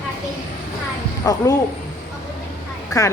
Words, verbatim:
ออกลูก